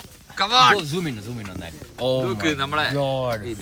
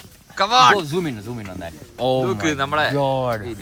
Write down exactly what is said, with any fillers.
Come on. Zoom in, zoom in on that. Oh, look, നമ്മളെ